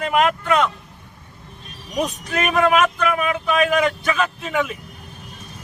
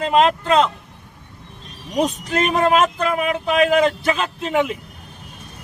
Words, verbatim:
ಮಾತ್ರ ಮುಸ್ಲಿಮರು ಮಾತ್ರ ಮಾಡ್ತಾ ಇದ್ದಾರೆ ಜಗತ್ತಿನಲ್ಲಿ.